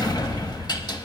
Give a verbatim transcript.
(no speech)